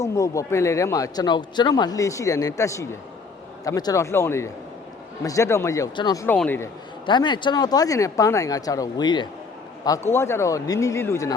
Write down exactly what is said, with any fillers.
မို့ပေါ့ပင်လေထဲမှာကျွန်တော်ကျွန်တော်မှလှေရှိတယ်နဲ့တက်ရှိတယ်ဒါပေမဲ့ကျွန်တော်လှော်နေတယ်မရက်တော့မရက်ကျွန်တော်လှော်နေတယ်ဒါပေမဲ့ကျွန်တော်သွားကျင်တဲ့ပန်းတိုင်ကကြတော့ဝေးတယ်ဘာကိုကကြတော့နီးနီးလေးလိုချင်တာ